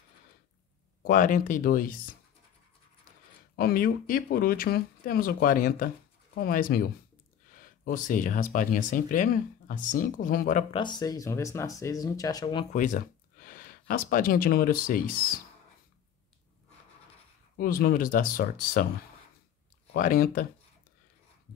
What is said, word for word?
quarenta e dois com mil. E por último, temos o quarenta com mais mil. Ou seja, raspadinha sem prêmio, a cinco, vamos embora para seis. Vamos ver se na seis a gente acha alguma coisa. Raspadinha de número seis. Os números da sorte são quarenta,